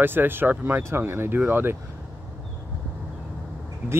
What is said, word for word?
I said I sharpen my tongue, and I do it all day. The